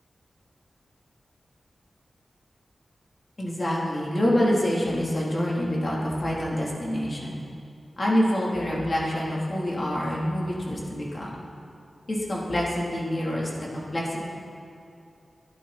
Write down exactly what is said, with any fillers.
Exactly. Globalization is a journey without a final destination, an evolving reflection of who we are and who we choose to become. Its complexity mirrors the complexity